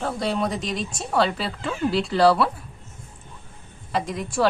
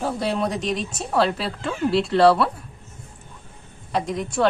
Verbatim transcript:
টক দইয়ের মধ্যে দিয়ে দিচ্ছি অল্প একটু বিট লবণ আর দিয়ে দিচ্ছি